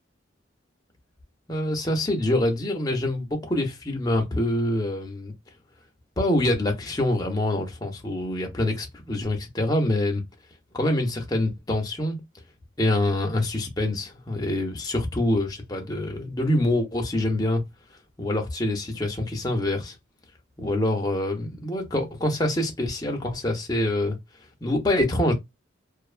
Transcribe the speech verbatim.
Euh, c'est assez dur à dire, mais j'aime beaucoup les films un peu... euh, pas où il y a de l'action vraiment, dans le sens où il y a plein d'explosions, et cetera, mais quand même une certaine tension et un, un suspense. Et surtout, euh, je sais pas, de, de l'humour aussi, j'aime bien. Ou alors, tu sais, les situations qui s'inversent. Ou alors, euh, ouais, quand, quand c'est assez spécial, quand c'est assez... euh, nouveau, pas étrange.